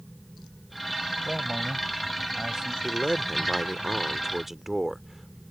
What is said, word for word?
He led him by the arm towards a door.